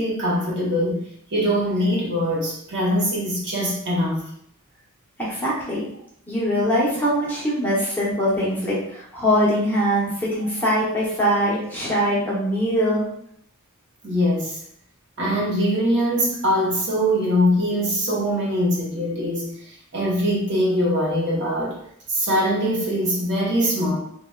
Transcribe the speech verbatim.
feel comfortable. You don't need words, presence is just enough. You realize how much you miss simple things like holding hands, sitting side by side, sharing a meal. Yes. And reunions also, you know, heal so many insecurities. Everything you're worried about suddenly feels very small.